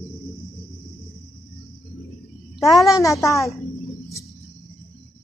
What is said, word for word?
تعال أنا تعال.